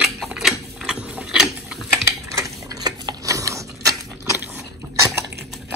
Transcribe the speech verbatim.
(no speech)